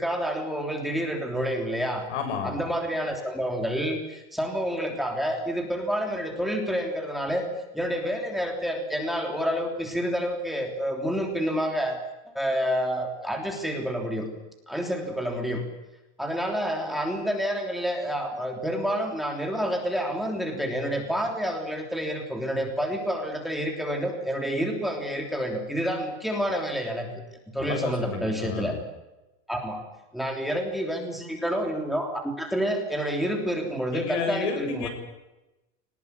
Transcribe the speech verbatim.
காத அனுபவங்கள் திடீரென்று நுழையும் இல்லையா? ஆமா, அந்த ஆமா. மாதிரியான சம்பவங்கள், சம்பவங்களுக்காக இது பெரும்பாலும் என்னுடைய தொழில்துறை என்கிறதுனாலே, என்னுடைய வேலை நேரத்தை என் என்னால் ஓரளவுக்கு சிறிதளவுக்கு அ முன்னும் பின்னுமாக அ அட்ஜஸ்ட் செய்து கொள்ள முடியும். அனுசரித்துக் கொள்ள முடியும். அதனால அந்த நேரங்களிலே அ ப பெரும்பாலும் நான் நிர்வாகத்திலே அமர்ந்திருப்பேன். என்னுடைய பார்வை அவர்களிடத்திலே இருக்கும். என்னுடைய பதிப்பு அவர்களிடத்திலே இருக்க வேண்டும். என்னுடைய இருப்பு அங்கே இருக்க வேண்டும். இதுதான் முக்கியமான வேலை எனக்கு, தொழில் அழகா சம்பந்தப்பட்ட சொன்னீங்க. ஆ. விஷயத்துல. ஆமா. நான் இறங்கி வேலை செய்கிறேனோ இல்லையோ, அந்த இடத்திலே என்னுடைய இருப்பு இருக்கும் பொழுது, நீங்க கண்காணிப்பு இருக்கும் இருந்தீங்க பொழுது